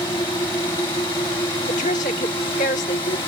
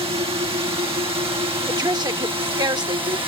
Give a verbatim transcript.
Patricia could scarcely do